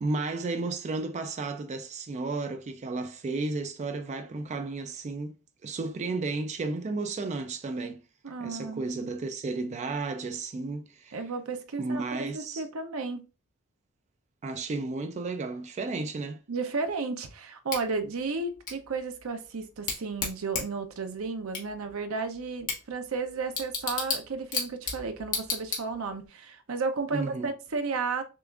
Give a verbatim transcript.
Mas aí mostrando o passado dessa senhora, o que que ela fez, a história vai para um caminho assim surpreendente, e é muito emocionante também. Essa Ah, coisa da terceira idade, assim, eu vou pesquisar para assistir mas também. achei muito legal. Diferente, né? Diferente. Olha, de, de coisas que eu assisto assim de, o- em outras línguas, né? Na verdade, francês, esse é só aquele filme que eu te falei, que eu não vou saber te falar o nome. Mas eu acompanho bastante Uhum. seriado,